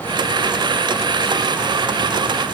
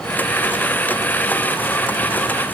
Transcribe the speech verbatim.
(no speech)